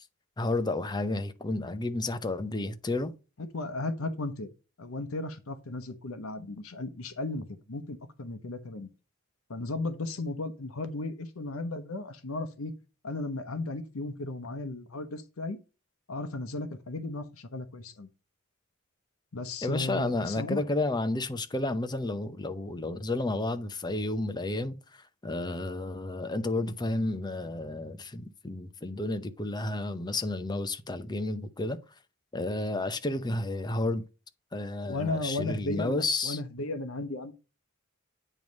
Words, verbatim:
هارد او حاجه هيكون اجيب مساحته قد ايه؟ تيرا؟ هات و- هات هات واحد تيرا. واحد تيرا عشان تعرف تنزل كل الالعاب دي، مش اقل مش اقل من كده، ممكن اكتر من كده كمان. فنظبط بس موضوع الهاردوير ايش اللي عندك ده، عشان نعرف ايه. انا لما اعدي عليك في يوم كده ومعايا الهارد ديسك بتاعي، اعرف انزلك الحاجات دي ونعرف نشغلها كويس قوي. يا بس باشا آه، انا بس انا كده عموما. كده ما عنديش مشكله عامه، لو لو لو نزلنا مع بعض في اي يوم من الايام. آه انت برضو فاهم، آه في في في الدنيا دي كلها، مثلا الماوس بتاع الجيمنج وكده. آه اشتري هارد، آه وانا وانا اشتري هديه من وانا الماوس. هديه من عندي يا عم.